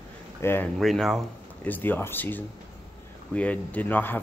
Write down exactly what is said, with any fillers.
And right now is the off season. We did not have